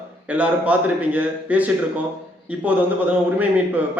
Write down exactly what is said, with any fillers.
எல்லாரும் பார்த்துருப்பீங்க, பேசிட்டு இருக்கோம். இப்போது வந்து பார்த்தீங்கன்னா உரிமை மீட்பு